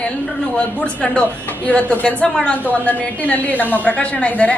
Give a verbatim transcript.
ಎಲ್ಲರನ್ನು ಒಗ್ಗೂಡಿಸ್ಕೊಂಡು ಇವತ್ತು ಕೆಲಸ ಮಾಡುವಂತ ಒಂದು ನಿಟ್ಟಿನಲ್ಲಿ ನಮ್ಮ ಪ್ರಕಾಶ್ ಅಣ್ಣ ಇದ್ದಾರೆ.